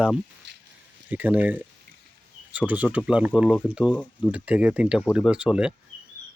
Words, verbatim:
দাম। এখানে ছোট ছোট প্ল্যান করলেও কিন্তু দুটি থেকে তিনটা পরিবার চলে।